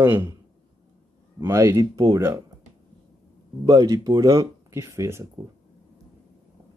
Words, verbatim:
Mariporã. Mariporã. Que feia essa cor.